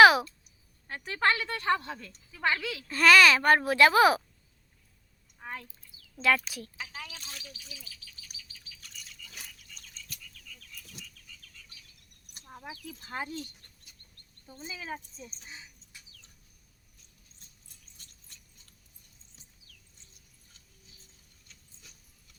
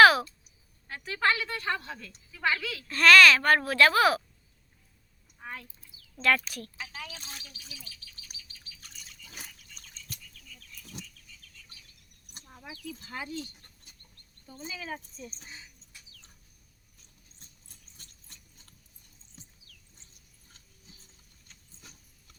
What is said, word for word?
তুই পারলে তো সব হবে। তুই পারবি? হ্যাঁ পারবো। যাবো? আয় যাচ্ছি। বাবা কি ভারী, তবু লেগে যাচ্ছে।